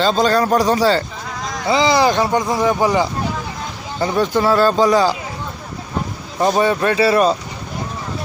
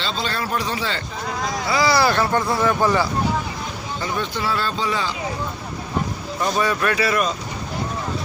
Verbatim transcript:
రేపల్ల కనపడుతుంది, కనపడుతుంది రేపల్ల కనిపిస్తున్నా రేపల్ల కాబోయే పేటేరు.